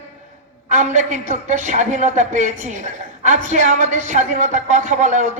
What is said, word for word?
আমরা কিন্তু একটা স্বাধীনতা পেয়েছি। আজকে আমাদের স্বাধীনতা কথা বলার